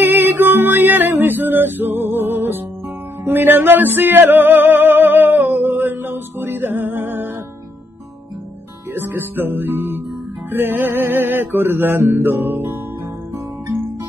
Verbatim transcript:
Y como hieren mis brazos, mirando al cielo en la oscuridad. Y es que estoy recordando